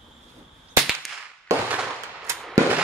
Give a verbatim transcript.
(no speech)